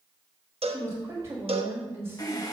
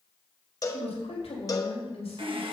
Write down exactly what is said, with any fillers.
It was quite a while, it's